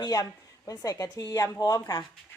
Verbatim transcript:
เทียมเป็นใส่กระเทียมพร้อมค่ะ